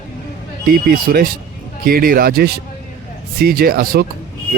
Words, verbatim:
T P Suresh, K D Rajesh, C J Ashok,